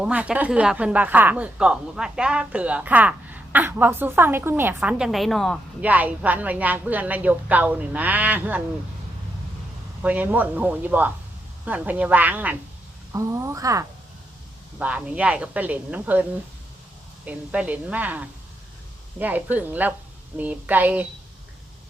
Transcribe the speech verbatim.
มาจากเถื่อเพิ่นบ่ค่ะมือกล่องมาจากเถื่อค่ะอ่ะเว้าสู่ฟังในคุณแม่ฝันจังได๋นอใหญ่ฝันว่ายางเพื่อนนายกเก่านี่นะเฮือนพ่อใหญ่ม่นโหอยู่บ่เฮือนพญาวางนั่นอ๋อค่ะบ้านนี่ยายก็ไปเล่นน้ำเพิ่นเล่นไปเล่นมายายพึ่งแล้วหนีบไก่